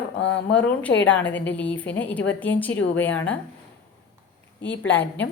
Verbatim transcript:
Maroon ഷെയ്ഡാണ് ഇതിൻ്റെ ലീഫിന്. ഇരുപത്തിയഞ്ച് രൂപയാണ് ഈ പ്ലാന്റിനും.